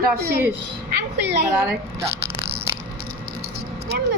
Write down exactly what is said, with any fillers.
শেষ আরেকটা